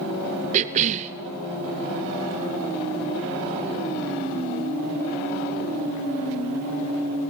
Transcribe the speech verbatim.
(no speech)